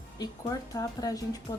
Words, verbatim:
e cortar pra gente poder